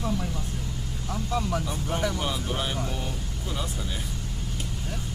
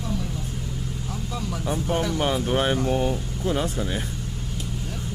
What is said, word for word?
パンマンいますよ。アンパンマンです。アンパンマン、ドラえもん。これなんすかね。